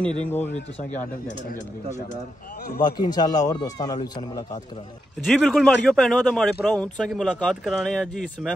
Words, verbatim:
Ring हो तुसा के आर्डर देते हैं जल्दी इंशाल्लाह। बाकी इंशाल्लाह और दोस्तां नाल भी सन मुलाकात कराने जी। बिल्कुल माड़ियो भैनों ते माड़े भराओ तुसा की मुलाकात कराने जी इस